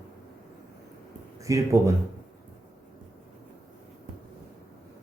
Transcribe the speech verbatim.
귀를 뽑은